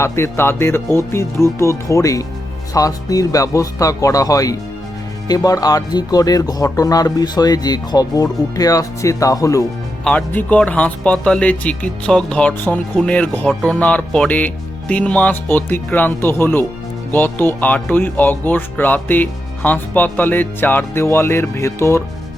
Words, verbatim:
যাতে তাদের অতি দ্রুত ধরে শাস্তির ব্যবস্থা করা হয়। এবার আরজি করের ঘটনার বিষয়ে যে খবর উঠে আসছে তা হলো, আরজি কর হাসপাতালে চিকিৎসক ধর্ষণ খুনের ঘটনার পরে তিন মাস অতিক্রান্ত হল। গত আটই অগস্ট রাতে হাসপাতালের চার দেওয়ালের ভেতর